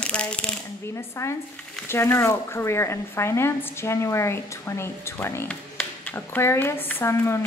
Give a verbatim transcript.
rising, and Venus signs. General career and finance, January twenty twenty. Aquarius, Sun, Moon,